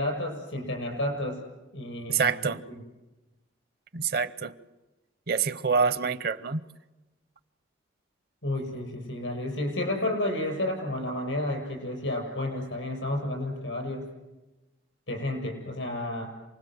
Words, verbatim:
datos sin tener datos. Y Exacto, exacto. Y así jugabas Minecraft, ¿no? uy, sí, sí, sí, dale. Sí, sí recuerdo y esa era como la manera de que yo decía, bueno, está bien, estamos jugando entre varios. Decente. O sea.